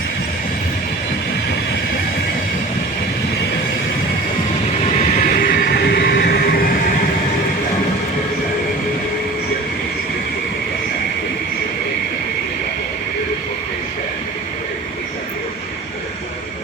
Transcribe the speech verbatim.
(no speech)